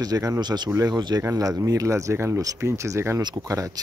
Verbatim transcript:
Llegan los azulejos, llegan las mirlas, llegan los pinches, llegan los cucarachas.